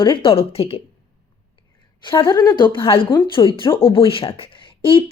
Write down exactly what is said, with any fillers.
দলের তরফ থেকে। সাধারণত ফাল্গুন, চৈত্র ও বৈশাখ এই